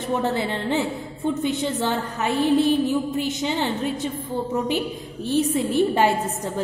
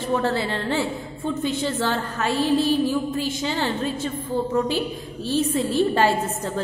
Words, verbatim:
water enna food fishes are highly nutrition and rich protein, easily digestible.